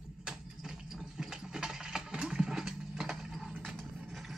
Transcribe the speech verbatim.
(no speech)